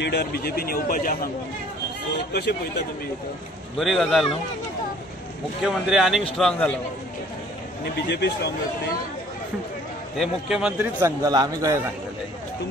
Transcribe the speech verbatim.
Leader बीजेपीन येवपाचे आहा कशें पळयता तुमी? बरी गजाल न्हू, मुख्यमंत्री आनीक स्ट्रॉंग जालो आनी बीजेपी स्ट्रॉंग जातली हे मुख्यमंत्रीच सांगतलो, आमी कशें सांगतले?